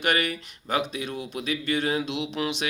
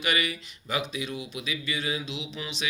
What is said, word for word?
करे। भक्ति रूप दिव्य धूपों से